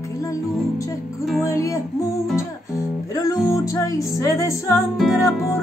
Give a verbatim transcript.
Que la lucha es cruel y es mucha, pero lucha y se desangra por